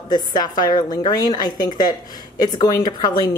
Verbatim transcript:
the Sapphire Lingering. I think that it's going to probably